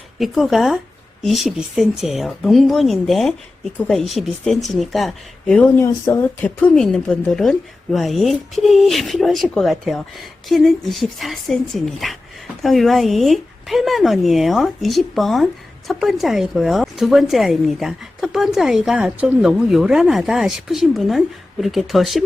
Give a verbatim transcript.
입구가 이십이 센티미터예요. 롱분인데 입구가 이십이 센티미터니까 에오니온소 대품이 있는 분들은 이 아이 필히 필요하실 것 같아요. 키는 이십사 센티미터입니다. 다음 이 아이 팔만 원이에요. 이십 번 첫 번째 아이고요. 두 번째 아이입니다. 첫 번째 아이가 좀 너무 요란하다 싶으신 분은 이렇게 더 심